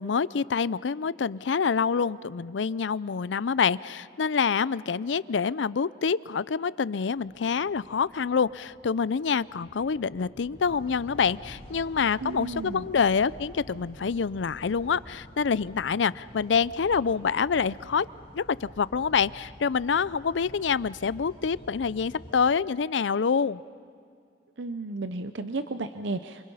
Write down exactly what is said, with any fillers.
Mới chia tay một cái mối tình khá là lâu luôn, tụi mình quen nhau mười năm á bạn, nên là á mình cảm giác để mà bước tiếp khỏi cái mối tình này á mình khá là khó khăn luôn. Tụi mình á nha, còn có quyết định là tiến tới hôn nhân nữa bạn, nhưng mà có một số cái vấn Ừm. đề á khiến cho tụi mình phải dừng lại luôn á. Nên là hiện tại nè, mình đang khá là buồn bã với lại khó rất là chật vật luôn á bạn. Rồi mình á hông có biết á nha, mình sẽ bước tiếp khoảng thời gian sắp tới á như thế nào luôn. Ừm, mình hiểu cảm giác của bạn nè.